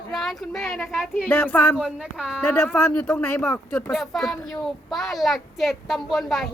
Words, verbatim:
ร้านคุณแม่นะคะที่อยู่สกลนะคะเดอะฟาร์มอยู่ตรงไหนบอกจุดประสงค์เดอะฟาร์มอยู่บ้านหลักเจ็ดตำบลบ่าย